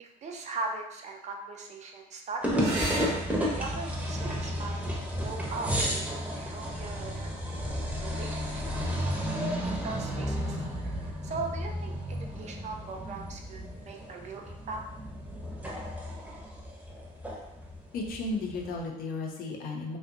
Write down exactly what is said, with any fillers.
If these habits and conversations start early, younger listeners might grow up with healthier relationships with mental spaces. So, do you think educational programs could make a real impact? Teaching digital literacy and